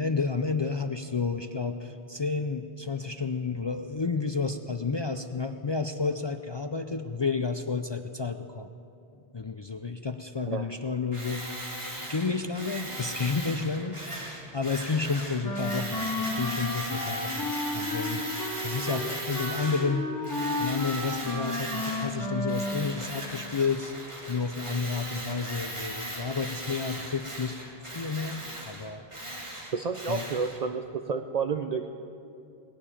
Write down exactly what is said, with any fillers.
Ende am Ende habe ich so, ich glaube, zehn, zwanzig Stunden oder irgendwie sowas, also mehr als, mehr, mehr als Vollzeit gearbeitet und weniger als Vollzeit bezahlt bekommen. Irgendwie so. Ich glaube, das war bei den Steuern oder so. Ging nicht lange, es ging nicht lange, aber es ging schon für ein paar Wochen. Es ging schon für ein paar Wochen. Also, das ist auch in den anderen, in anderen Restaurants hat sich dann sowas Ähnliches abgespielt, nur auf eine andere Art und Weise. Du arbeitest mehr, du kriegst nicht viel mehr, aber. Das habe ich auch gehört, schon, dass das halt vor allem in der